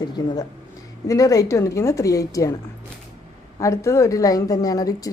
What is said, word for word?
ഇരിക്കുന്നത്. ഇതിൻ്റെ റേറ്റ് വന്നിരിക്കുന്നത് ത്രീ എയ്റ്റി ആണ്. അടുത്തത് ഒരു ലൈൻ തന്നെയാണ്, ഒരു ഇച്ചിരി